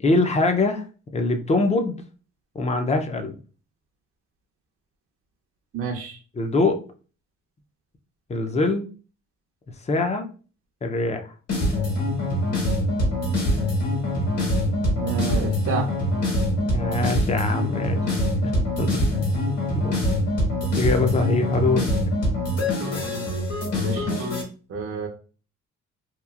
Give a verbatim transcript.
ايه الحاجة اللي بتنبض وما عندهاش قلب؟ ماشي. الضوء، الظل، الساعة، الرياح. آه، الساعة. ماشي يا عم ماشي. إجابة صحيحة دول. ماشي. آه،